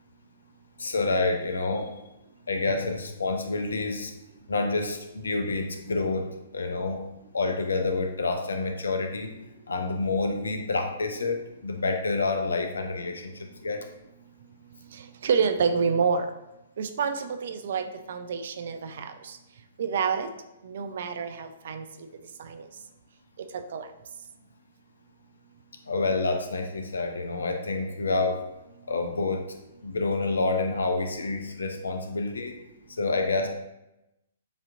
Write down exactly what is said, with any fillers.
So that, you know, I guess responsibility is not just duty, it's growth, you know, altogether with trust and maturity. And the more we practice it, the better our life and relationships get. Couldn't agree more. Responsibility is like the foundation of a house. Without it, no matter how fancy the design is, it'll collapse. Oh, well, that's nicely said. You know, I think we have uh, both grown a lot in how we see responsibility. So I guess